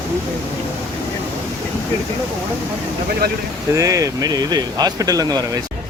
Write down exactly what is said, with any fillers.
இது இது ஹாஸ்பிட்டல்லேருந்து வர வயசு